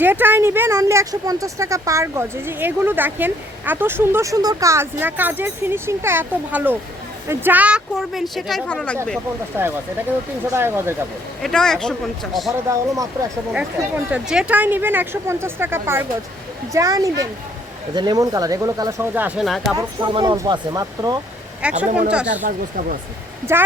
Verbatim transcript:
যেটাই নেবেন অনলি একশো পঞ্চাশ টাকা পার গজ। যে এগুলো দেখেন এত সুন্দর সুন্দর কাজ না, কাজের ফিনিশিংটা এত ভালো, যা করবেন সেটাই ভালো লাগবে। একশো পঞ্চাশ টাকা গজ, এটা কিন্তু তিনশো টাকা গজের কাপড়, এটাও একশো পঞ্চাশ, অফারে দাম হলো মাত্র একশো পঞ্চাশ। একশো পঞ্চাশ যেটাই নেবেন একশো পঞ্চাশ টাকা পার গজ, যা নেবেন। এই যে লেমন কালার, এগুলো কালার সহজে আসে না, কাপড় পরিমাণ অল্প আছে, মাত্র একশো পঞ্চাশ, চার পাঁচ গজ কাপড় আছে।